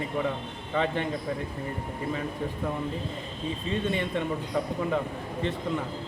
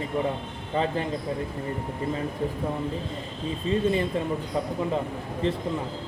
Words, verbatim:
కూడా రాజ్యాంగ పరిరక్షణ డిమాండ్ చేస్తూ ఉంది. ఈ ఫీజు నియంత్రణ బట్టి తప్పకుండా తీసుకున్న